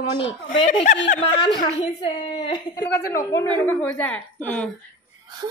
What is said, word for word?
মনি বে দেখি ইমান হাঁহিছে এনেকুৱা যে নকনো এনেকুৱা হৈ যায়